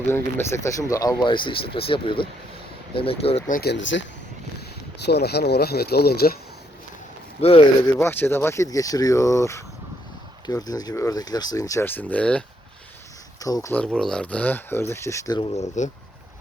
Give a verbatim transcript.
Benim gibi meslektaşım da av bayisi işletmesi yapıyordu. Emekli öğretmen kendisi. Sonra hanımı rahmetli olunca böyle bir bahçede vakit geçiriyor. Gördüğünüz gibi ördekler suyun içerisinde. Tavuklar buralarda. Ördek çeşitleri buralarda.